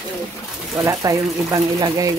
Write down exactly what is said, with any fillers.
Wala tayong ibang ilagay.